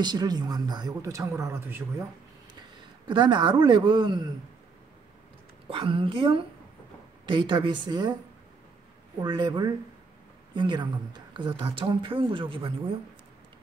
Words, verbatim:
캐시를 이용한다. 이것도 참고로 알아두시고요. 그 다음에 알올랩은 관계형 데이터베이스에 올랩을 연결한 겁니다. 그래서 다차원 표현 구조 기반이고요.